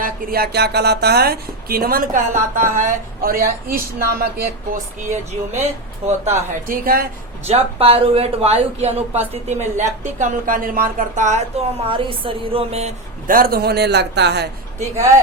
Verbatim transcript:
क्रिया क्या कहलाता है? किण्वन कहलाता है और यह इस नामक एक कोशिकीय जीव में होता है। ठीक है, जब पायरुवेट वायु की अनुपस्थिति में लैक्टिक अम्ल का निर्माण करता है तो हमारी शरीरों में दर्द होने लगता है। ठीक है।